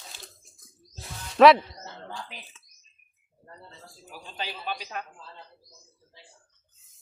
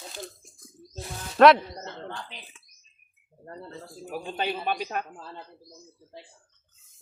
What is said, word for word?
Brad. Huwag mo tayong lumapit ha.